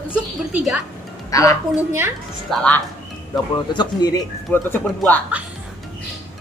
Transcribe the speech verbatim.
tusuk bertiga, dua puluhnya salah. dua puluh tusuk sendiri, sepuluh tusuk berdua.